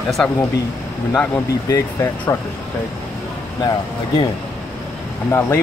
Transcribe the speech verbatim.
That's how we're gonna be. We're not gonna be big fat truckers, okay? Now, again, I'm not labeling